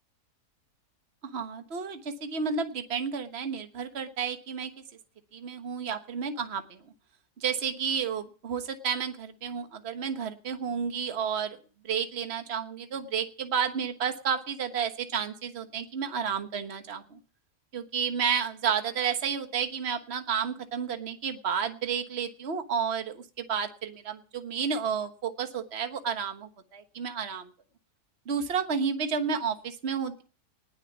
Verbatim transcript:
हाँ, तो जैसे कि मतलब डिपेंड करता है, निर्भर करता है कि मैं किस स्थिति में हूँ या फिर मैं कहाँ पे हूँ। जैसे कि अ, हो सकता है मैं घर पे हूँ, अगर मैं घर पे होंगी और ब्रेक लेना चाहूँगी, तो ब्रेक के बाद मेरे पास काफ़ी ज़्यादा ऐसे चांसेज़ होते हैं कि मैं आराम करना चाहूँ। क्योंकि मैं ज़्यादातर ऐसा ही होता है कि मैं अपना काम ख़त्म करने के बाद ब्रेक लेती हूँ और उसके बाद फिर मेरा जो मेन अ, फ़ोकस होता है वो आराम होता है कि मैं आराम करूँ। दूसरा वहीं पे जब मैं ऑफ़िस में होती